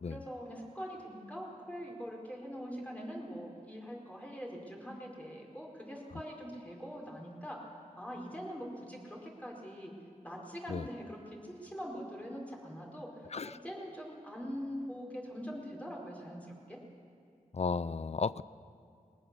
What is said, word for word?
네. 그래서 그냥 습관이 되니까 그래 이거 이렇게 해 놓은 시간에는 뭐 일할 거 할 일에 집중하게 되고 그게 습관이 좀 되고 나니까 '아 이제는 뭐 굳이 그렇게까지 낮 네. 시간대에 그렇게 침침한 모드로 해 놓지 않아도 이제는 좀 안 보게 점점 되더라고요 자연스럽게. 아. 아 그